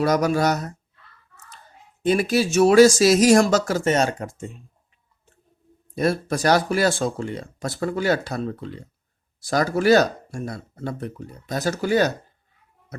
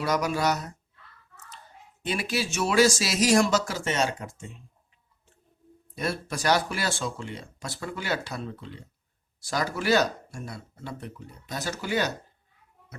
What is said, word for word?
जोड़ा बन रहा है, इनके जोड़े से ही हम वक्र तैयार करते हैं। ये पचास को लिया, सौ को लिया, पचपन को लिया, अट्ठानवे को लिया, साठ को लिया, नब्बे को लिया, पैंसठ को लिया,